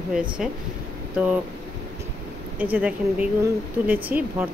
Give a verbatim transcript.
হয়েছে। তো এই যে দেখেন বেগুন তুলেছি, ভর্তা